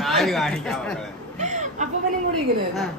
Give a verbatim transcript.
അപ്പൊ പിന്നെ കൂടി ഇങ്ങനെ